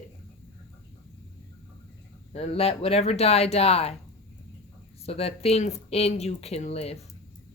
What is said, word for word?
And let whatever die, die, so that things in you can live.